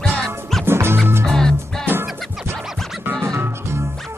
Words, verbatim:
(no speech)